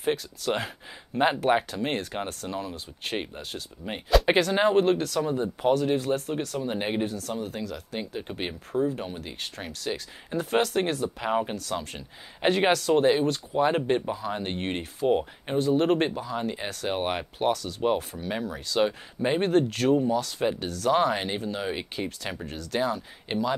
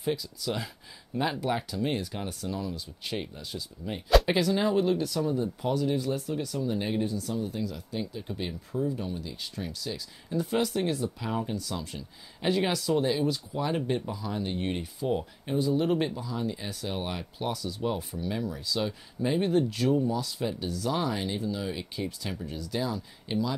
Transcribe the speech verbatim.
fix it. So matte black to me is kind of synonymous with cheap. That's just me. Okay, so now we looked at some of the positives. Let's look at some of the negatives and some of the things I think that could be improved on with the Extreme six. And the first thing is the power consumption. As you guys saw there, it was quite a bit behind the U D four, and it was a little bit behind the S L I Plus as well from memory. So maybe the dual MOSFET design, even though it keeps temperatures down, it might